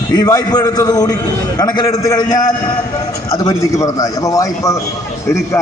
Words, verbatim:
ഈ വായ്പ എടുത്തത് കൂടി കണക്കിലെടുത്തു കഴിഞ്ഞാൽ അത് പരിധിക്ക് പുറത്തായി. അപ്പോൾ വായ്പ എടുക്കാൻ